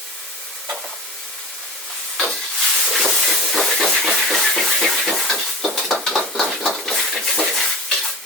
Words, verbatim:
(no speech)